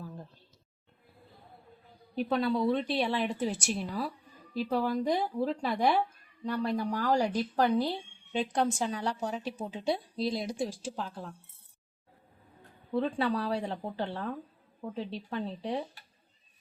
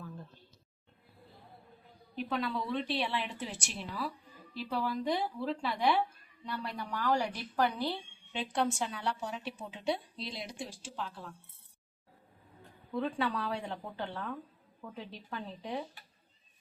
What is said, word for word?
இப்போ நம்ம உருட்டி எல்லாம் எடுத்து வச்சுக்கணும். இப்போ வந்து உருட்டினதை நம்ம இந்த மாவில் டிப் பண்ணி பிரெட் க்ரம்ஸில் நல்லா புரட்டி போட்டுட்டு இதில் எடுத்து வச்சுட்டு பார்க்கலாம். உருட்டின மாவை இதில் போட்டுடலாம். போட்டு டிப் பண்ணிவிட்டு